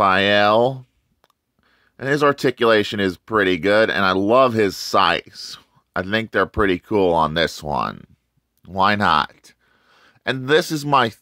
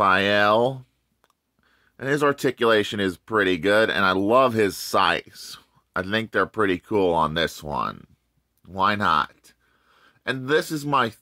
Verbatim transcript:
Raphael. And his articulation is pretty good, and I love his size. I think they're pretty cool on this one. Why not? And this is my